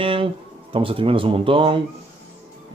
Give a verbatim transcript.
Estamos streameando hace un montón.